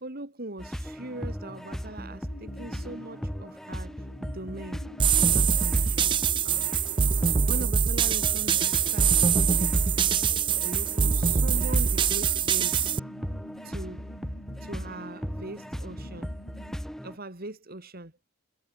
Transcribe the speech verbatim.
Olokun was furious that Obatala has taken so much of her domain under subjection. When Obatala returned to the site of the Olokun summoned the great waves to, to her vast ocean, of her vast ocean.